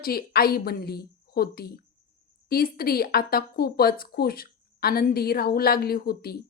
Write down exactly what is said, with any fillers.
ची आई बनली होती. ती स्त्री आता खूपच खुश आनंदी राहू लागली होती.